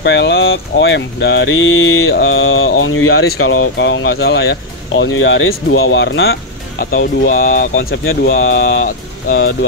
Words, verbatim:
Pelek O M dari uh, All New Yaris kalau kalau nggak salah ya. All New Yaris dua warna atau dua konsepnya dua uh, dua